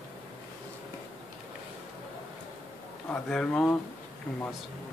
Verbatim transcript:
Adhèrement to master.